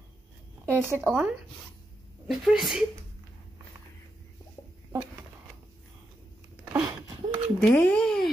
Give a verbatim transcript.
Is it on? Press it. There.